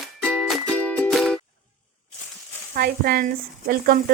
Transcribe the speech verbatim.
Hi friends, welcome to